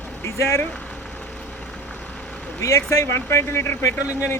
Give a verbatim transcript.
Dzire VXi one point two litre petrol engine